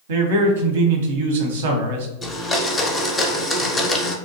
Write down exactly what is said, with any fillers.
They are very convenient to use in summer as